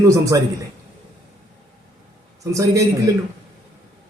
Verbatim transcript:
സംസാരിക്കില്ലേ? സംസാരിക്കാതിരിക്കില്ലല്ലോ.